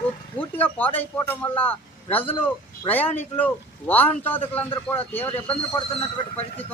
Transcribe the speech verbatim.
పూర్తిగా పాడైపోవటం వల్ల ప్రజలు, ప్రయాణికులు, వాహన చాలకులందరూ కూడా తీవ్ర ఇబ్బందులు పడుతున్నటువంటి పరిస్థితి.